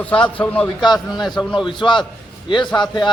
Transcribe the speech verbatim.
સાથ સૌનો વિકાસ અને સૌનો વિશ્વાસ એ સાથે